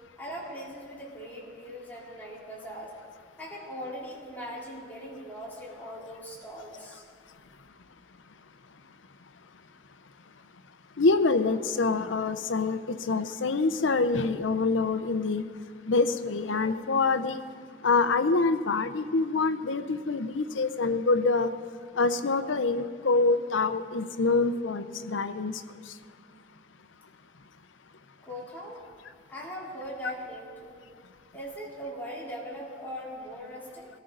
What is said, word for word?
I love places with a great views and the night bazaars. I can already imagine getting lost in all those stalls. You will. It's a, a sen- it's a sensory overload in the best way. And for the uh, island part, if you want beautiful beaches and good uh, uh, snorkeling, Koh Tao is known for its diving spots. Kotha? I have heard that name too. Is it a very developed or more rustic?